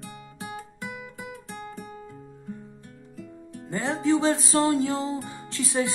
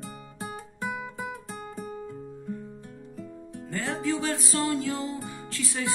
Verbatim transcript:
Nel più bel sogno ci sei